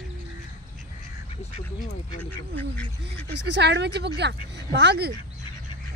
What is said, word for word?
इसको दूंगा एक वाले को। उसके साइड में चिपक गया, भाग।